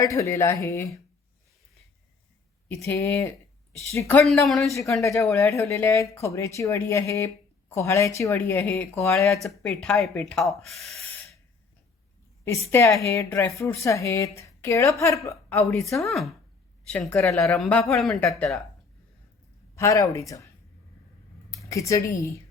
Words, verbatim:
ठेवलेला आहे. इथे श्रीखंड म्हणून श्रीखंडाच्या गोळ्या ठेवलेल्या आहेत. खोबऱ्याची वडी आहे, कोहाळ्याची वडी आहे, कोहाळ्याचं पेठा आहे, पेठा, पिस्ते आहेत, ड्रायफ्रूट्स आहेत. केळं फार आवडीचं हां शंकराला, रंभाफळ म्हणतात त्याला, फार आवडीचं. खिचडी,